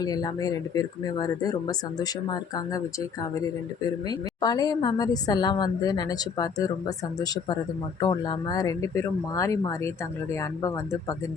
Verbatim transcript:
எல்லாமே ரெண்டு பேருக்குமே வருது. ரொம்ப சந்தோஷமாக இருக்காங்க விஜய் காவேரி ரெண்டு பேருமே. பழைய மெமரிஸ் எல்லாம் வந்து நினச்சி பார்த்து ரொம்ப சந்தோஷப்படுறது மட்டும் இல்லாமல் ரெண்டு பேரும் மாறி மாறி தங்களுடைய அன்பை வந்து பகிர்ந்து